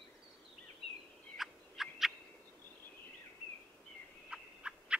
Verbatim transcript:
(no speech)